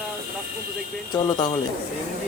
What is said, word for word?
চলো তাহলে।